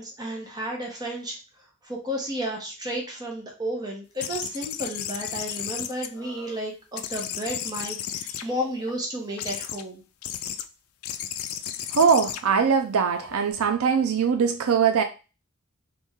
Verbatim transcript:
and had a French focaccia straight from the oven. It was simple, but I remembered me like of the bread my mom used to make at home. Oh, I love that. And sometimes you discover that